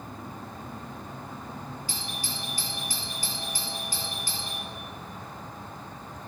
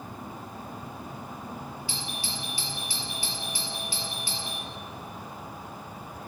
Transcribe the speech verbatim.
(no speech)